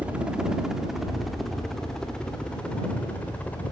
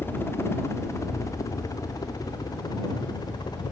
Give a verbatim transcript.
(no speech)